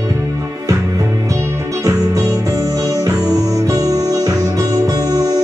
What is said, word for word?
(no speech)